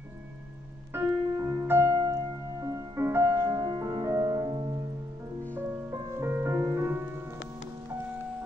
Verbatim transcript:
(no speech)